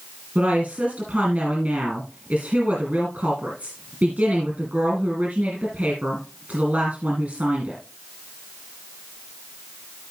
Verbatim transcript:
What I insist upon knowing now is who were the real culprits, beginning with the girl who originated the paper to the last one who signed it.